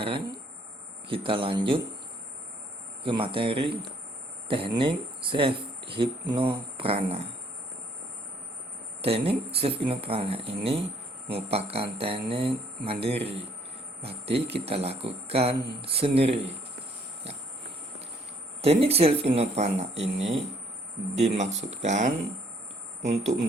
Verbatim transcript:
Sekarang kita lanjut ke materi teknik self hypnoprana. Teknik self hypnoprana ini merupakan teknik mandiri, berarti kita lakukan sendiri. Ya. Teknik self hypnoprana ini dimaksudkan untuk